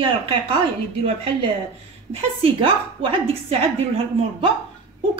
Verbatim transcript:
هي رقيقه، يعني ديروها بحال بحال السيكار، وعاد ديك الساعه ديروا لها المربى